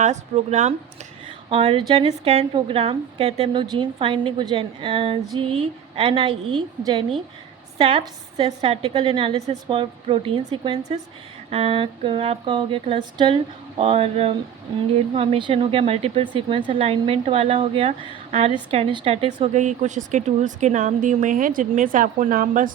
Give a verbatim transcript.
Last programme और जन scan programme कहते हैं हम लोग जीन फाइंडिंग को Jain G N I E जैनी सैप्स statistical analysis for protein sequences आपका हो गया क्लस्टल और ये इन्फॉर्मेशन हो गया मल्टीपल सीक्वेंस अलाइनमेंट वाला हो गया आर स्कैन स्टैटिक्स हो गया। ये कुछ इसके टूल्स के नाम दिए हुए हैं जिनमें से आपको नाम बस